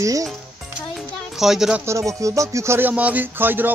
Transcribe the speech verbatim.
Kaydıraklara bakıyoruz. Bak yukarıya mavi kaydırağı